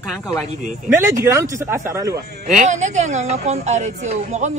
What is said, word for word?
Kanka wadi do yake. Mele jigiram ti saka saralewa. Eh? Ne ke nganga kon arrêter o.